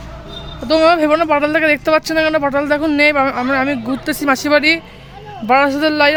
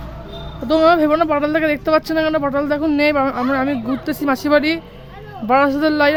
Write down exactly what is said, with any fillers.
তোমরা ভেবো না পাটালদাকে দেখতে পাচ্ছ না কেন, পাটালদা এখন নেই। আমি ঘুরতেছি মাসি বাড়ি, বারাসাতের লাইন